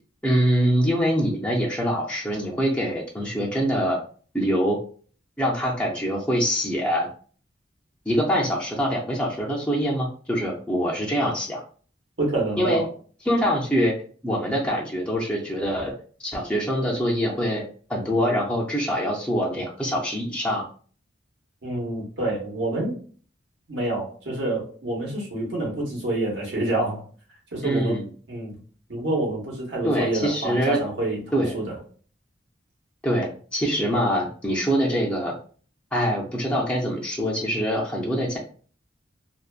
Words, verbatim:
嗯，因为你呢也是老师，你会给同学真的留，让他感觉会写一个半小时到两个小时的作业吗？就是我是这样想。不可能因为的。听上去我们的感觉都是觉得小学生的作业会很多，然后至少要做两个小时以上。嗯，对，我们没有，就是我们是属于不能布置作业的学校，就是我们，嗯，嗯，如果我们布置太多作对，其业的话，家实长会投诉对的。对，其实嘛，你说的这个，哎，不知道该怎么说。其实很多的家